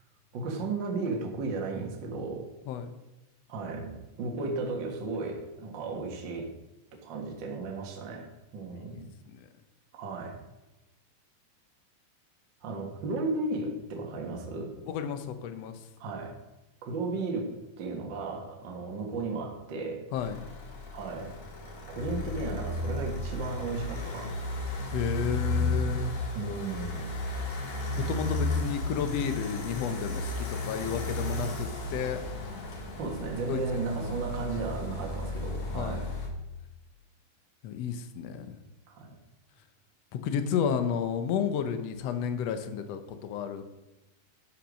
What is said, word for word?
僕そんなビール得意じゃないんですけど、はい。はい。向こう行った時はすごい、なんか美味しいと感じて飲めましたね。ういいっん。すね。はい。あの、黒ビールってわかります？わかります、わかります。はい。黒ビールっていうのが、あの、向こうにもあって、はい。はい。個人的にはなんかそれが一番美味しかったかへえ。な。うん。もともと別に黒ビール日本でも好きとかいうわけでもなくって、そうですね。全ドイツ然なんかそんに。な感じじゃなかったんですけど、はい。はい。いや、いいっすね。はい。僕実はあの、モンゴルにさんねんぐらい住んでたことがある